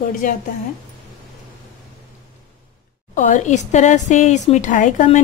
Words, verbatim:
Cut जाता है। और इस तरह से इस मिठाई का मैं